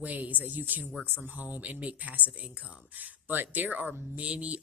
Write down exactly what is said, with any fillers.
ways that you can work from home and make passive income. But there are many